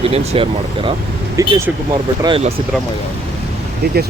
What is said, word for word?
Opinion share ಮಾಡ್ತೀರಾ? D K Shivakumar ಬೆಟ್ರಾ ಇಲ್ಲ Siddaramaiah? D K